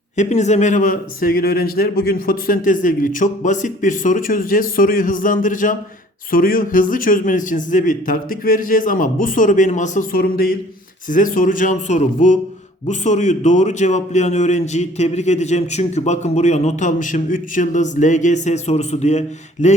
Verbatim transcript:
Hepinize merhaba sevgili öğrenciler. Bugün fotosentezle ilgili çok basit bir soru çözeceğiz. Soruyu hızlandıracağım. Soruyu hızlı çözmeniz için size bir taktik vereceğiz ama bu soru benim asıl sorum değil. Size soracağım soru bu. Bu soruyu doğru cevaplayan öğrenciyi tebrik edeceğim. Çünkü bakın buraya not almışım üç yıldız L G S sorusu diye. L